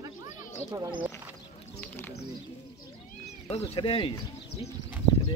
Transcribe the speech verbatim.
तो छड़े आई